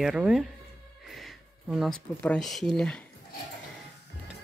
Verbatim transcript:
Первые у нас попросили